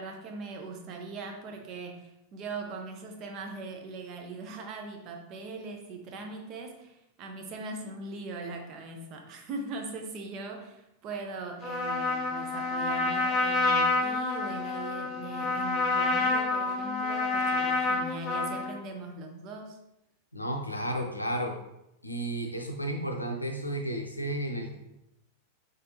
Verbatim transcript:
La verdad es que me gustaría porque yo con esos temas de legalidad y papeles y trámites, a mí se me hace un lío en la cabeza. No sé si yo puedo eh, pues apoyarme en ti o en alguien de, de, de, de, de, de, de, de, de, de, de, de, de, de, de, de, de, de, de, de, de, de, de, de, de, de, de, de, y así aprendemos los dos. No, claro, claro. Y es súper importante eso de que dices en el